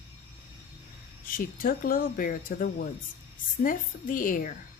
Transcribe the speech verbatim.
She took Little Bear to the woods. Sniff the air.